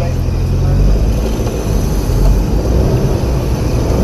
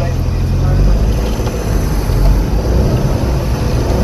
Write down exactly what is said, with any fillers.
(no speech)